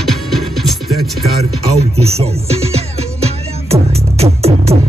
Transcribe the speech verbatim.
Estética Alto Som.